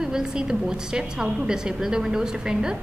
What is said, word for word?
We will see the both steps how to disable the Windows Defender.